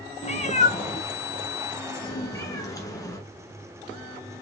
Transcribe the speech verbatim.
(no speech)